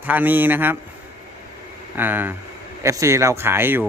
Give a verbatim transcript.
ธานีนะครับอ่า เอฟ ซี เราขายอยู่